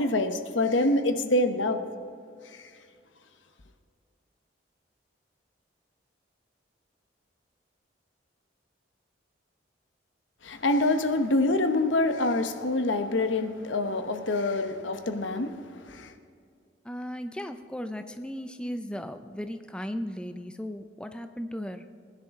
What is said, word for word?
sacrificed. For them, it's their love. And also, do you remember our school librarian uh, of the of the ma'am? Uh, yeah, of course. Actually, she is a very kind lady. So, what happened to her?